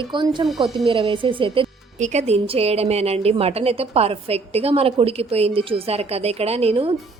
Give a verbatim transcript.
కొంచెం కొత్తిమీర వేసేసి అయితే ఇక దించేయడమేనండి. మటన్ అయితే పర్ఫెక్ట్గా మనకు ఉడికిపోయింది. చూసారు కదా, ఇక్కడ నేను